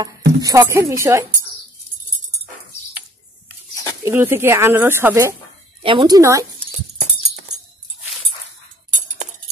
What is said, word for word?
শখের বিষয়, এগুলো থেকে আনারস হবে এমনটি নয়।